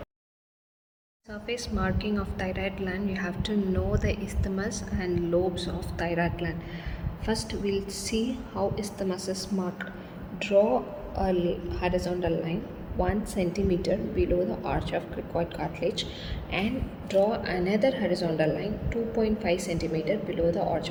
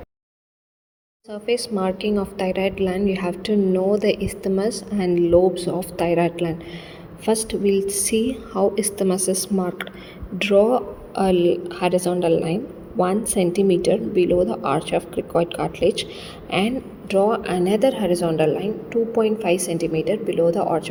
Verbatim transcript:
Surface marking of thyroid gland, you have to know the isthmus and lobes of thyroid gland. First we'll see how isthmus is marked. Draw a horizontal line one centimeter below the arch of cricoid cartilage and draw another horizontal line two point five centimeter below the arch